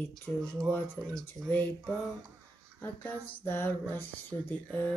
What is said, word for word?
It turns water into vapor. A cloud that rises to the earth.